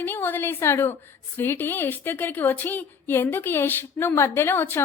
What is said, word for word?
వదిలేశాడు. స్వీటీ యష్ దగ్గరికి వచ్చి, ఎందుకు యష్ నువ్వు మధ్యలో వచ్చావు?